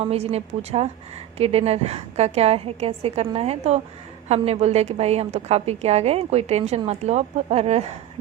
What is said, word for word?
Mummy जी ने पूछा कि डिनर का क्या है, कैसे करना है, तो हमने बोल दिया कि भाई हम तो खा पी के आ गए, कोई टेंशन मत लो आप। और